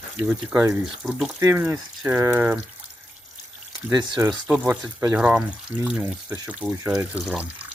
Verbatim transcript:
і витікає віз. Продуктивність десь сто двадцять п'ять грам мінімум, це що виходить з рамки.